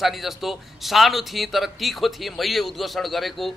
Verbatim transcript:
नि जस्तो सानो थिएँ तर तिखो थिएँ मैले उद्घोषण गरेको